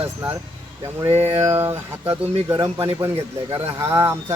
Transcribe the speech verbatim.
असणार, त्यामुळे हातातून मी गरम पाणी पण घेतलं आहे, कारण हा आमचा